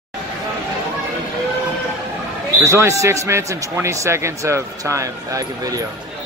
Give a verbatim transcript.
There's only six minutes and twenty seconds of time back in video.